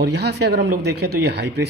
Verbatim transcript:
और यहाँ से अगर हम लोग देखें तो ये हाई प्रेशर